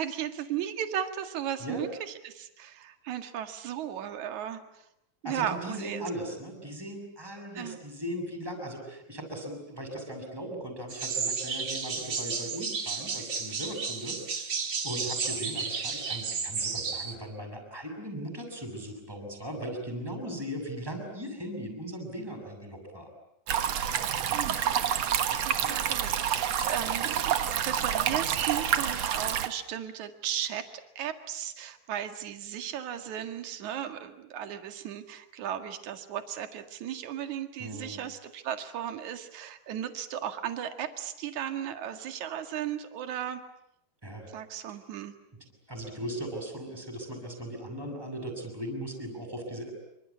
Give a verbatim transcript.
Hätte ich jetzt nie gedacht, dass so was Ja. möglich ist. Einfach so, äh, Also, ja, die die und sehen jetzt alles, ne? Die sehen alles. Ja. Die sehen, wie lang also, ich habe das dann weil ich das gar nicht glauben konnte, habe ich halt gesagt: „Na ja, geh mal bitte bei bei uns rein, also für 'ne Servicestunde.“ Und habe gesehen, alles klar, ich kann ich kann sogar sagen, wann meine eigene Mutter zu Besuch bei uns war, weil ich genau sehe, wie lang ihr Handy in unserem W L A N eingeloggt war. Hm. Ähm, präferierst du dann auch bestimmte Chat-Apps, weil sie sicherer sind, ne? Alle wissen, glaube ich, dass WhatsApp jetzt nicht unbedingt die Mhm. sicherste Plattform ist. Nutzt du auch andere Apps, die dann, äh, sicherer sind oder Ja. sagst du: „Hm“ D also, die größte Herausforderung ist ja, dass man erst mal die anderen alle dazu bringen muss, eben auch auf diese